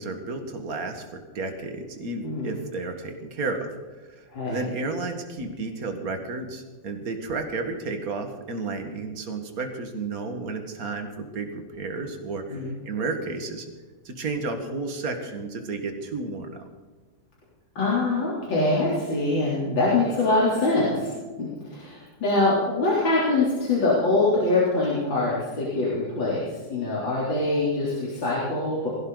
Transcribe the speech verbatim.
are built to last for decades, even if they are taken care of. And then airlines keep detailed records, and they track every takeoff and landing, so inspectors know when it's time for big repairs, or in rare cases, to change out whole sections if they get too worn out. Ah, okay, I see, and that makes a lot of sense. Now, what happens to the old airplane parts that get replaced? You know, are they just recycled